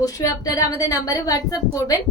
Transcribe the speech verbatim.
অবশ্যই আপনারা আমাদের নাম্বারে হোয়াটসঅ্যাপ করবেন।